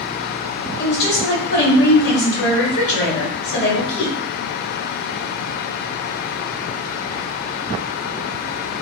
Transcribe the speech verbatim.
It was just like putting green things into a refrigerator so they would keep.